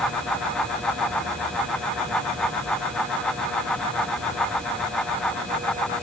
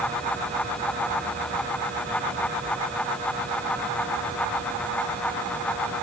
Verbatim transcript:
(no speech)